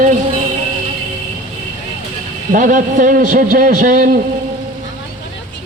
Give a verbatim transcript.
দাদাচ্ছেন Surya Hossain.